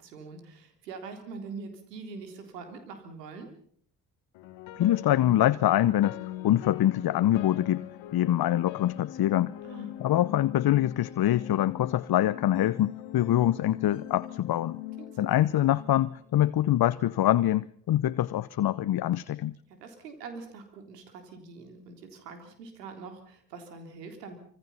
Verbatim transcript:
Wie erreicht man denn jetzt die, die nicht sofort mitmachen wollen? Viele steigen leichter ein, wenn es unverbindliche Angebote gibt, wie eben einen lockeren Spaziergang. Aber auch ein persönliches Gespräch oder ein kurzer Flyer kann helfen, Berührungsängste abzubauen. Klingt Wenn super. einzelne Nachbarn dann mit gutem Beispiel vorangehen, dann wirkt das oft schon auch irgendwie ansteckend. Ja, das klingt alles nach guten Strategien. Und jetzt frage ich mich gerade noch, was dann hilft, damit